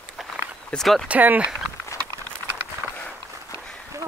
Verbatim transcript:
It's got ten